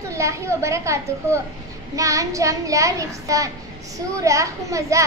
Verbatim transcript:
warahmatullahi wabarakatuh. நான் ஜம்லா ரிஃப்சான். சூரா ஹுமஸா